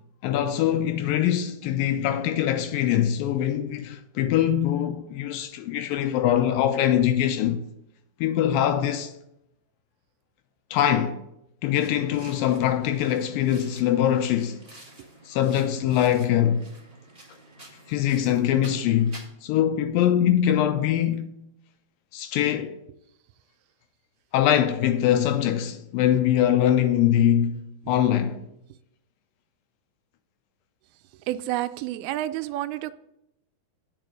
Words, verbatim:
and also it reduced the practical experience. So when we, people who used to, usually for all offline education, people have this time to get into some practical experiences, laboratories, subjects like um, physics and chemistry. So people, it cannot be stay aligned with the subjects when we are learning in the online. Exactly. And I just wanted to